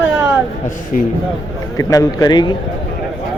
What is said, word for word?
अस्सी। कितना दूध करेगी?